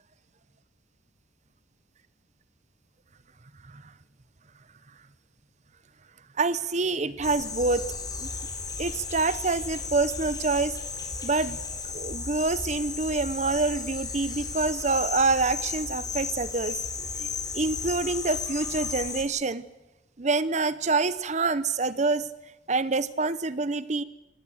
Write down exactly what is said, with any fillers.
I see it has both. It starts as a personal choice but grows into a moral duty because uh, our actions affects others, including the future generation. When a choice harms others and responsibility